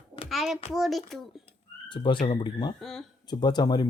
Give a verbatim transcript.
அது பிடிக்கும். சுப்பாச்சா தான் பிடிக்குமா? சுப்பாச்சா மாதிரி